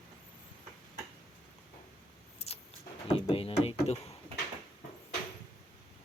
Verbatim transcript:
Ibay na nito.